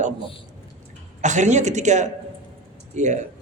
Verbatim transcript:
Allah. Akhirnya ketika ya